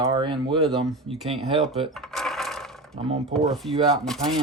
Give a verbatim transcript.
are in with them. You can't help it. I'm gonna pour a few out in the pan.